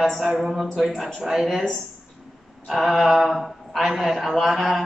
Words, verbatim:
Rheumatoid arthritis. Uh, I had a lot of